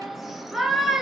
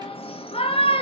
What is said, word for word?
(no speech)